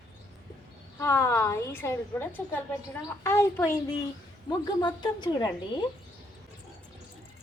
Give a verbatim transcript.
ఈ సైడ్ కూడా చుక్కలు పెట్టడం అయిపోయింది. ముగ్గు మొత్తం చూడండి